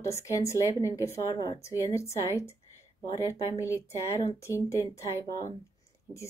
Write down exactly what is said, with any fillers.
dass Kens Leben in Gefahr war. Zu jener Zeit war er beim Militär und diente in Taiwan. In